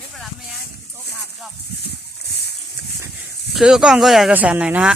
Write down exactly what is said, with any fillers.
ซื้อกล้องก็อยากจะแสนหน่อยนะฮะ